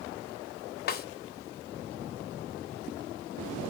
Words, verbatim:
(no speech)